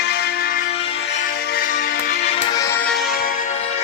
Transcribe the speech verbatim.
(no speech)